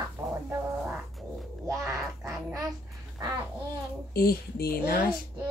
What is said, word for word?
Aku doa iya kan nasta'in. Ihdinas